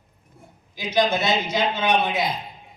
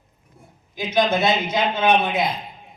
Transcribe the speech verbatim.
એટલા બધા વિચાર કરવા માંડ્યા